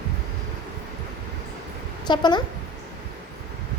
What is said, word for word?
చెప్పనా?